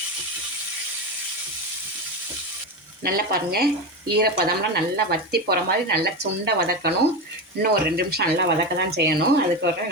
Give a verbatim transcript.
நல்லா பாருங்கள், ஈரப்பதம்லாம் நல்லா வற்றி போகிற மாதிரி நல்லா சுண்டை வதக்கணும். இன்னும் ஒரு ரெண்டு நிமிஷம் நல்லா வதக்க தான் செய்யணும். அதுக்கு ஒரு